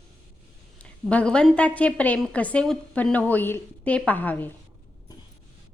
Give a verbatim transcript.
भगवंताचे प्रेम कसे उत्पन्न होईल ते पाहावे.